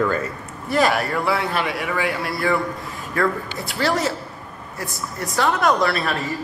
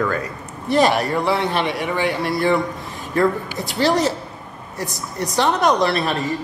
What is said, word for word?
iterate. Yeah, you're learning how to iterate. I mean, you're, you're. It's really, it's, it's not about learning how to use.